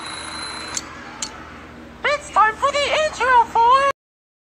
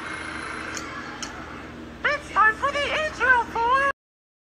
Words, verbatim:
It's time for the intro, boys!